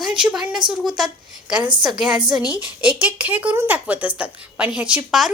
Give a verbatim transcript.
दोघांची भांडणं सुरू होतात, कारण सगळ्याच जणी एक एक खेळ करून दाखवत असतात, पण ह्याची पार